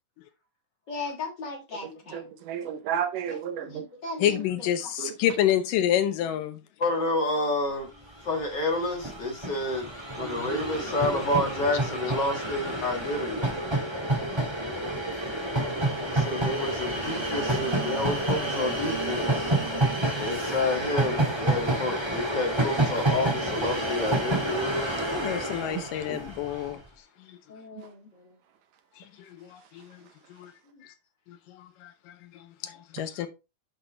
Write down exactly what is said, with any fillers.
Yeah, that's my cat. Higby just skipping into the end zone. One of them uh, fucking analysts, they said when the Ravens signed Lamar Jackson, they lost their identity. They said they was a defensive, they always focus on defense. They signed him, and they had focus on offense and lost their identity. I heard somebody say that bull. Justin.